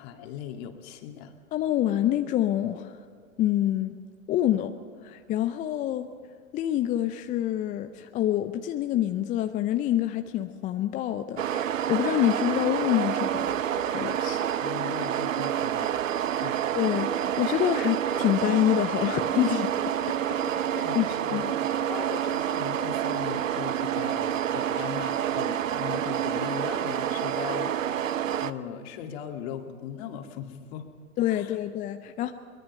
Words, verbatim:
牌类游戏呀？他们玩那种嗯 Uno，然后另一个是哦，我不记得那个名字了，反正另一个还挺黄暴的，我不知道你知不知道 Uno 是吧？嗯，那不知道。对，我觉得还挺单一的哈。嗯，那就像你说的这种简单的呃，他们会觉得你的那个社交呃，社交娱乐活动那么丰富。对对对，然后